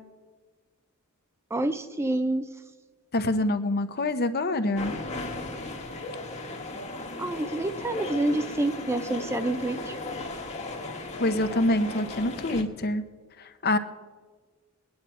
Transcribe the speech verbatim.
Oi, Cis. Tá fazendo alguma coisa agora? Ai, tô deitada, fazendo de sempre, né? Eu sou viciada em Twitter. Pois eu também tô aqui no Twitter. Ah,